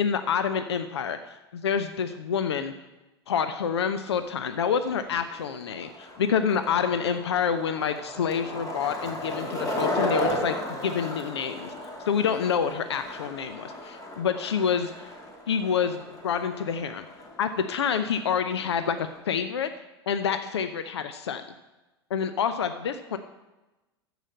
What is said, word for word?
in the Ottoman Empire, there's this woman called Hurrem Sultan. That wasn't her actual name, because in the Ottoman Empire, when like slaves were bought and given to the Sultan, they were just like given new names. So we don't know what her actual name was. But she was, he was brought into the harem. At the time, he already had like a favorite, and that favorite had a son. And then also at this point,